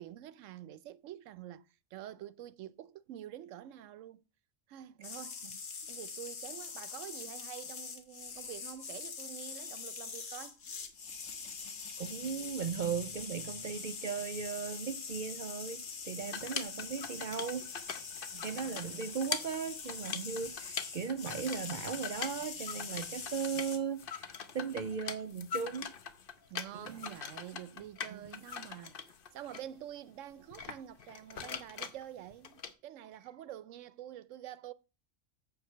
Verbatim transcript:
chuyện với khách hàng để sếp biết rằng là trời ơi tụi tôi chịu uất ức nhiều đến cỡ nào luôn. Hay mà thôi, công việc tôi chán quá. Bà có cái gì hay hay trong công việc không? Kể cho tôi nghe lấy động lực làm việc coi. Cũng bình thường, chuẩn bị công ty đi chơi uh, biết chia thôi. Thì đang tính là không biết đi đâu. Em nói là được đi Phú Quốc á, nhưng mà như kiểu tháng bảy là bão rồi đó, cho nên là chắc uh, tính đi uh, miền Trung. Ngon vậy, được đi chơi. Sao mà Sao mà bên tôi đang khó khăn ngập tràn mà bên bà đi chơi vậy? Cái này là không có được nha. Tôi là tôi gato